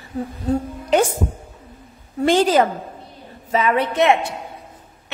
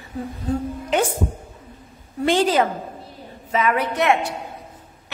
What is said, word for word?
It's medium. Very good.